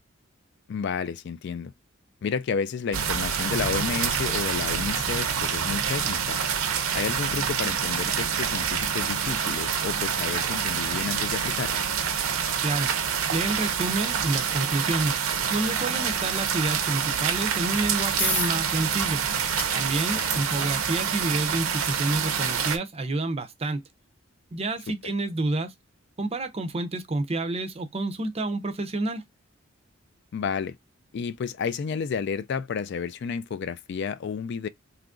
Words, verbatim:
Vale, sí entiendo. Mira que a veces la información de la O M S o de la UNICEF pues es muy técnica. ¿Hay algún truco para entender textos científicos difíciles o pues saber si entendí bien antes de aplicarlos? Claro, lee el resumen y las conclusiones, donde suelen estar las ideas principales en un lenguaje más sencillo. También, infografías y videos de instituciones reconocidas ayudan bastante. Ya si Súper. tienes dudas, compara con fuentes confiables o consulta a un profesional. Vale. Y pues hay señales de alerta para saber si una infografía o un video